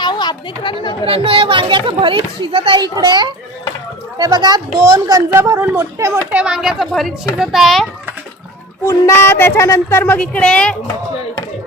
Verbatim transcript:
हे वांग्याचं भरीत शिजत आहे इकडे. हे बघा दोन गंज भरून मोठे मोठे वांग्याचं भरीत शिजत आहे. पुन्हा त्याच्यानंतर मग इकडे